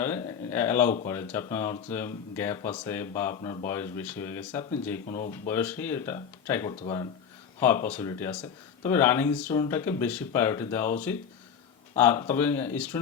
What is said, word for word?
Allow করে যে আপনার হচ্ছে গ্যাপ আছে বা আপনার বয়স বেশি হয়ে গেছে, আপনি যে কোনো বয়সেই এটা ট্রাই করতে পারেন, হওয়ার পসিবিলিটি আছে। তবে রানিং স্টুডেন্টটাকে বেশি প্রায়োরিটি দেওয়া উচিত। আর তবে স্টুডেন্ট